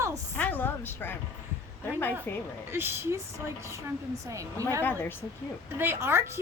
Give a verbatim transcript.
else. I love shrimp. They're my favorite. She's like shrimp insane. Oh we my have, god, they're so cute. They are cute.